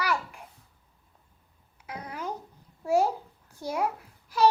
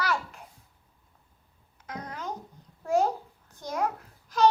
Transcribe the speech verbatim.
like. I will cheer.